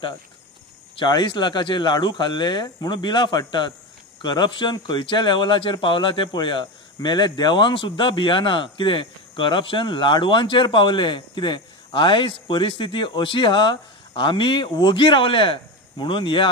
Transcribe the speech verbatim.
चाळीस लाखाचे लाडू खाल्ले म्हणून बिलां फाडटात. करप्शन खंयच्या लेवलाचेर पावला ते पळया. मेले देवांक सुद्दां भियाना. कितें करप्शन लाडवांचेर पावले. कितें आयज परिस्थिती अशी आहा आमी वगी रावल्या म्हणून हे